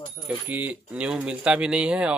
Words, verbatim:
क्योंकि न्यू मिलता भी नहीं है।